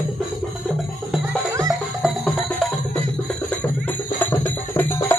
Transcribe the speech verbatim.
(no speech)